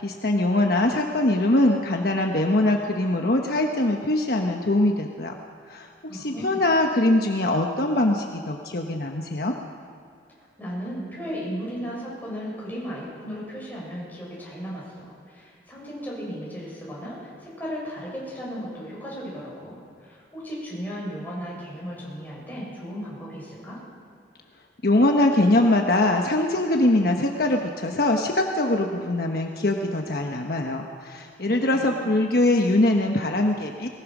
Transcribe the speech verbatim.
비슷한 용어나 사건 이름은 간단한 메모나 그림으로 차이점을 표시하면 도움이 되고요. 혹시 아하. 표나 그림 중에 어떤 방식이 더 기억에 남으세요? 나는 표의 인물이나 사건을 그림 아이콘으로 표시하면 기억에 잘 남았어. 상징적인 이미지를 쓰거나 색깔을 다르게 칠하는 것도 효과적이더라고. 혹시 중요한 용어나 개념을 정리할 때 좋은 방법이 있을까? 용어나 개념마다 상징 그림이나 색깔을 붙여서 시각적으로 구분하면 기억이 더 잘 남아요. 예를 들어서 불교의 윤회는 바람개비,